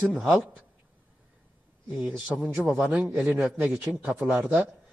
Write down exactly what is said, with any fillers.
bütün halk e, Somuncu Baba'nın elini öpmek için kapılarda